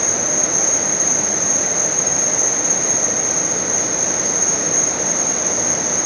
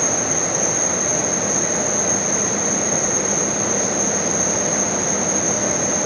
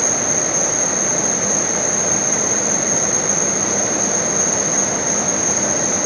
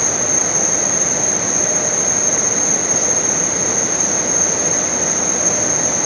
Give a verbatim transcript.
(no speech)